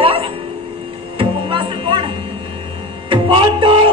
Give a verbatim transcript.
Master Kaun?